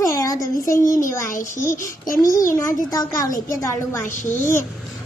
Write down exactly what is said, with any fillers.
我သမီးစိတ်ကြီးနေပါရဲ့ရှင်။သမီးရင်တော့ TikTok ကောက်လေးပြတ်သွားလို့ပါရှင်။